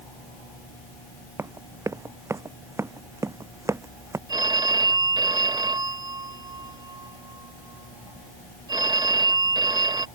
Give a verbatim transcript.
(no speech)